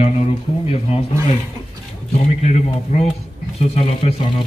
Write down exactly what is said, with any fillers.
Նորոգում եւ հանձնում էր դոմիկներում ապրող սոցիալապես